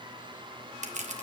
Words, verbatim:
(no speech)